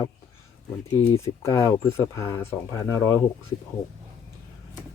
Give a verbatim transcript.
วันที่สิบเก้าพฤษภาคมสองพันห้าร้อยหกสิบหก